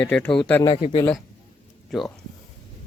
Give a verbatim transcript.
ટેઠો ઉતાર નાખી પેલા જો